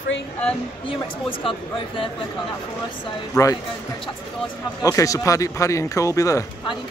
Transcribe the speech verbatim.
Free. Um, the Umerex Boys Club are over there working on that for us, so right. Go, go chat to the guys and have a go. Okay, so Paddy, Paddy and Cole will be there? Paddy and